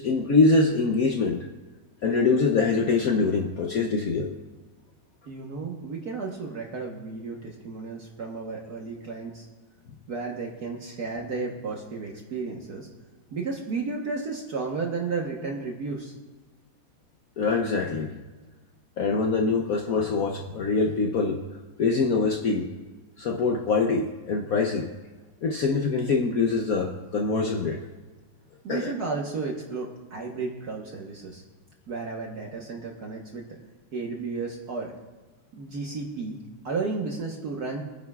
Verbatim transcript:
increases engagement and reduces the hesitation during purchase decision. You know, we can also record a video testimonials from our early clients where they can share their positive experiences because video trust is stronger than the written reviews. Yeah, exactly. And when the new customers watch real people praising O S P, support quality and pricing, it significantly increases the conversion rate. We should also explore hybrid cloud services where our data center connects with A W S or G C P, allowing business to run